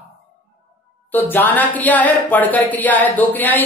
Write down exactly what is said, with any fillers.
तो जाना क्रिया है और पढ़कर क्रिया है, दो क्रियाएं